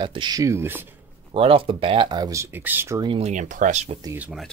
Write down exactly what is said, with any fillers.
at the shoes, right off the bat, I was extremely impressed with these when I